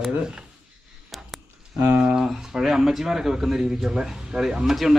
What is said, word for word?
അതായത് പഴയ അമ്മച്ചിമാരൊക്കെ വെക്കുന്ന രീതിക്കുള്ള കറി. അമ്മച്ചി